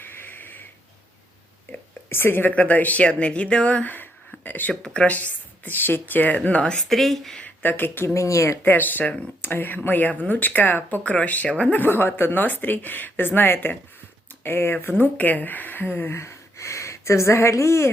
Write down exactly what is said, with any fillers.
Сьогодні викладаю ще одне відео, щоб покращити настрій, так як і мені теж моя внучка покращила набагато настрій. Ви знаєте, внуки – це взагалі